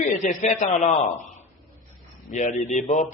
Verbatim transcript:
était faite en or. Il y a des débats